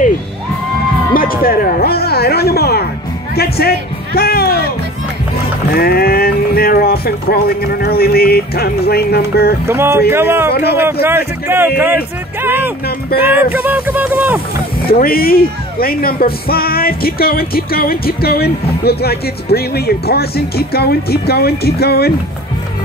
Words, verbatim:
Much better. All right, on your mark. Get set, go! And they're off and crawling in an early lead. Comes lane number Come on, three. come on, oh, come no, on, Carson, go, Carson, go! Lane number go, come on, come on, come on! Three, lane number five. Keep going, keep going, keep going. Look like it's Breeley and Carson. Keep going, keep going, keep going.